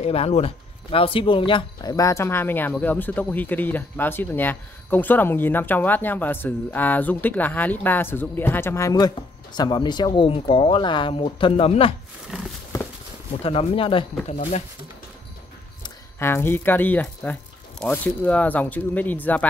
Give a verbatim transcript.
dễ bán luôn này, bao ship luôn nhá. Đấy, ba trăm hai mươi ngàn một cái ấm siêu tốc của Hikari này, bao ship từ nhà. Công suất là một nghìn năm trăm oát nhá, và sử à, dung tích là hai lít ba, sử dụng điện hai trăm hai mươi. Sản phẩm này sẽ gồm có là một thân ấm này, một thân ấm nhá, đây một thân ấm đây, hàng Hikari này, đây có chữ dòng chữ Made in Japan.